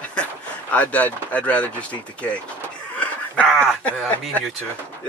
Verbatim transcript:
I'd, I'd I'd rather just eat the cake. Ah, I mean you too.